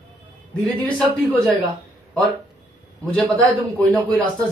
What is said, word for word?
धीरे धीरे सब ठीक हो जाएगा। और मुझे पता है तुम कोई ना कोई रास्ता